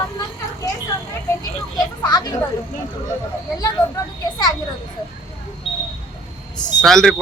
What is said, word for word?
Case ಅಂದ್ರೆ twenty two cases ಆಗಿರೋದು ಎಲ್ಲ ದೊಡ್ಡ ದೊಡ್ಡ ಕೇಸ್ ಆಗಿರೋದು ಸರ್. ಸ್ಯಾಲರಿ